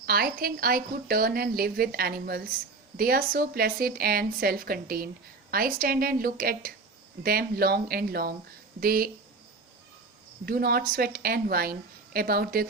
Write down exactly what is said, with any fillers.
I think I could turn and live with animals. They are so placid and self-contained. I stand and look at them long and long. They do not sweat and whine about their